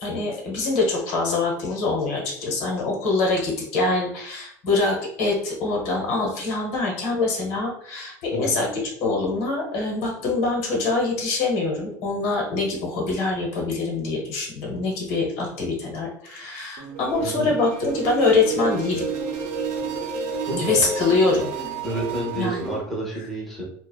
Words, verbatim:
Hani bizim de çok fazla vaktimiz olmuyor açıkçası. Hani okullara git gel, bırak et, oradan al filan derken mesela benim mesela küçük oğlumla e, baktım ben çocuğa yetişemiyorum. Onunla ne gibi hobiler yapabilirim diye düşündüm. Ne gibi aktiviteler. Ama sonra baktım ki ben öğretmen değilim ve sıkılıyorum. Öğretmen değilsin, Yani arkadaşı değilsin.